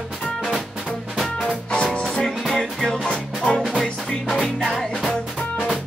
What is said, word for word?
She's a sweet little girl, she always treats me nice.